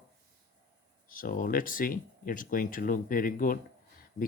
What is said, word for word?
So let's see, it's going to look very good